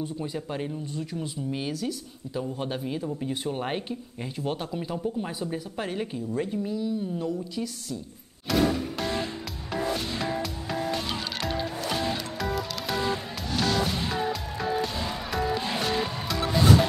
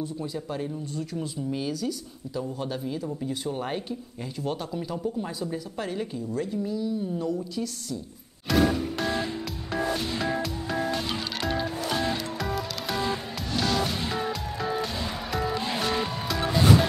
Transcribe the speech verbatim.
uso com esse aparelho nos últimos meses. Então eu vou rodar a vinheta, vou pedir o seu like e a gente volta a comentar um pouco mais sobre esse aparelho aqui, Redmi Note cinco.